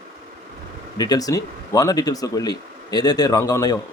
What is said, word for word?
డీటెయిల్స్ని owner డీటెయిల్స్లోకి వెళ్ళి ఏదైతే రాంగ్గా ఉన్నాయో